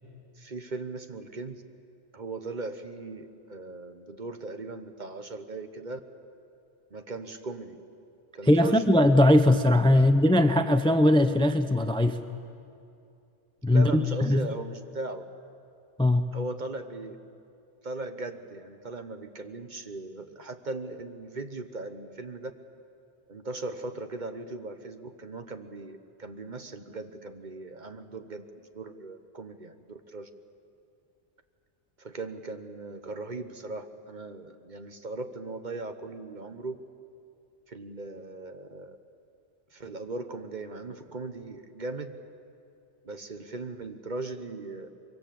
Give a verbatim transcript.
في فيلم اسمه الكنز، هو طلع فيه آه، بدور تقريبا بتاع عشر دقايق كده، ما كانش كوميدي، كان هي افلامه تراجيدي. بقت ضعيفه الصراحه، يعني ادينا الحق، افلامه بدات في الاخر تبقى ضعيفه. من لا لا ضمن مش قصدي، الحاجات. هو مش بتاعه. اه. هو طالع بي طالع جد يعني، طالع ما بيتكلمش. حتى ال- الفيديو بتاع الفيلم ده انتشر فترة كده على اليوتيوب وعلى الفيسبوك، ان هو كان بي كان بيمثل بجد، كان بيعمل دور جد مش دور كوميدي، يعني دور تراجيدي. فكان كان كان رهيب بصراحة. انا يعني استغربت ان هو ضيع كل عمره في ال- في الادوار الكوميدية، مع انه في الكوميدي جامد، بس الفيلم التراجيدي